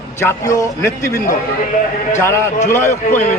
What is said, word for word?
জাতীয় নেতৃবৃন্দ যারা জুলাই ঐক্য